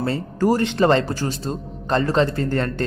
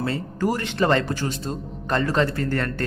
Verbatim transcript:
ఆమె టూరిస్టుల వైపు చూస్తూ కళ్ళు కదిపింది అంటే